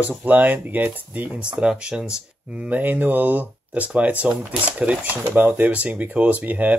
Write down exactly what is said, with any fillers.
supply, you get the instructions manual. There's quite some description about everything because we have